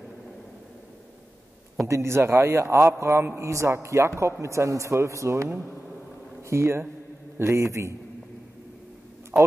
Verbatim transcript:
Und in dieser Reihe Abraham, Isaak, Jakob mit seinen zwölf Söhnen, hier Levi.